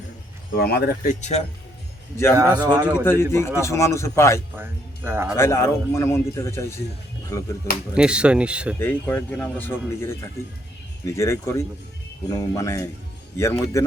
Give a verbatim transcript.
তো আমাদের একটা ইচ্ছা যে আমরা সহযোগিতা যদি কিছু মানুষের পাই তাহলে আরও মানে মন্দিরটাকে চাইছি ভালো করে তৈরি করে। নিশ্চয়ই নিশ্চয়ই এই কয়েকজন আমরা সব নিজেরাই থাকি, নিজেরাই করি, কোনো মানে ইয়ার মধ্যে